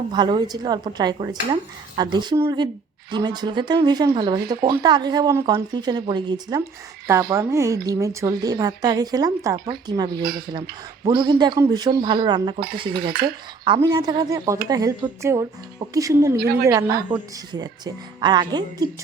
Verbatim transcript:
ভালো হয়েছিল, অল্প ট্রাই করেছিলাম। আর দেশি মুরগির ডিমের ঝোল খেতে আমি ভীষণ ভালোবাসি, তো কোনটা আগে খাবো আমি কনফিউশনে পড়ে গিয়েছিলাম। তারপর আমি এই ডিমের ঝোল দিয়ে ভাতটা আগে খেলাম, তারপর কিমা বিরিয়ানিটা খেলাম। বনু কিন্তু এখন ভীষণ ভালো রান্না করতে শিখে গেছে, আমি না থাকাতে কতটা হেল্প হচ্ছে ওর, ও কী সুন্দর নিজে নিজে রান্না করতে শিখে যাচ্ছে। আর আগে কিচ্ছু